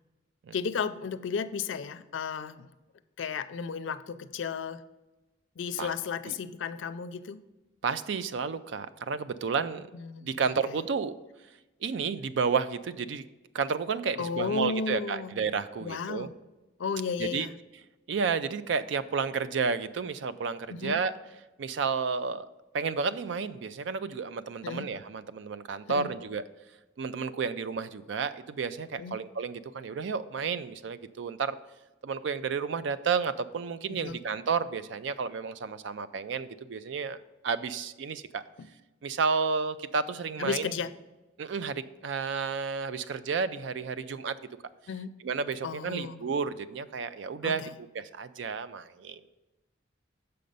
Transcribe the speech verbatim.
Jadi kalau untuk biliar bisa ya, eee, kayak nemuin waktu kecil di sela-sela Pasti. kesibukan kamu gitu? Pasti, selalu, Kak. Karena kebetulan Mmm, di kantorku oke. tuh ini, di bawah gitu, jadi kantorku kan kayak di sebuah mall gitu ya, Kak, di Oh, daerahku gitu. wow. Oh, ya ya Jadi ya. iya, jadi kayak tiap pulang kerja gitu, misal pulang kerja, Mhm. misal pengen banget nih main, biasanya kan aku juga sama temen-temen ya, Mhm. sama temen-temen kantor dan Mhm. juga temen-temenku yang di rumah juga, itu biasanya kayak Mmm. calling-calling gitu kan, "Ya udah yuk main," misalnya gitu. Entar temenku yang dari rumah dateng ataupun mungkin yang di Mhm. kantor biasanya kalau memang sama-sama pengen gitu, biasanya habis ini sih, Kak, misal kita tuh sering Habis main kerja? mhm, hadik eee, habis kerja di hari-hari Jumat gitu, Kak. Di Mhm. mana besoknya kan Oh. libur, jadinya kayak ya udah gitu, Oke. gas aja main.